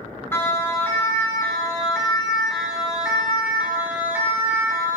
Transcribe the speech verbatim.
(no speech)